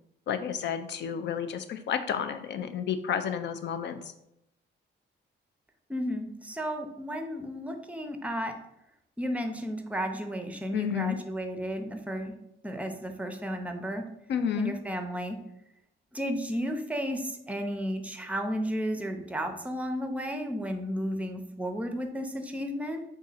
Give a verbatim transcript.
like I said, to really just reflect on it and, and be present in those moments. Mhm. So when looking at you mentioned graduation, you hmm graduated the first the, as the first family member in your hmm family. Did you face any challenges or doubts along the way when moving forward with this achievement?